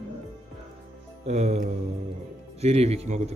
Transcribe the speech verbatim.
uh, verifichi, ma